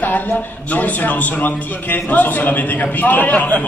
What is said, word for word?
Noi se non sono antiche, non so se l'avete capito, però